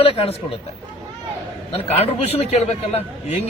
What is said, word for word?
ಕಾಣಿಸ್ಕೊಳ್ಳುತ್ತೆ. ನನ್ನ ಕಾಂಟ್ರಿಬ್ಯೂಷನ್ ಕೇಳಬೇಕಲ್ಲ, ಹೆಂಗೆ